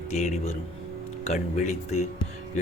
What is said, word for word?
தேடி வரும். கண் விழித்து